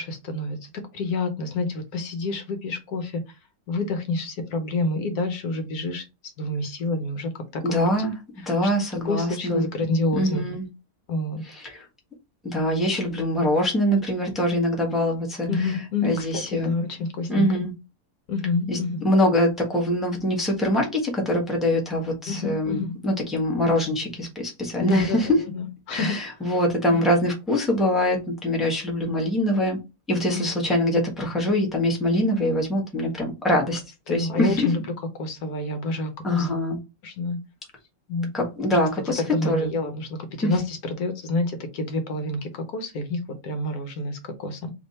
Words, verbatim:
становится. Так приятно, знаете, вот посидишь, выпьешь кофе, выдохнешь все проблемы и дальше уже бежишь с новыми силами, уже как-то как будто Да, да, что-то такое случилось согласна. грандиозное. Мгм. Вот. Да, я еще люблю мороженое, например, тоже иногда баловаться. Мгм. А Ну, Здесь кстати, э, да, очень вкусненько. мгм, Мгм. есть Мгм. много такого, ну вот не в супермаркете, который продают, а вот Мгм. эм, Мгм. ну такие мороженщики спе- специально. Да, да, да, да, да. Вот, и там разные вкусы бывают. Например, я очень люблю малиновое. И вот если Мгм. случайно где-то прохожу, и там есть малиновое, и возьму, то мне прям радость. То есть, Да, а я очень люблю кокосовое, я обожаю кокосовое ага, мороженое. Вот. как- Уже, да, кстати, так кокосовое давно не тоже. ела, нужно купить. У нас здесь продаются, знаете, такие две половинки кокоса, и в них вот прям мороженое с кокосом.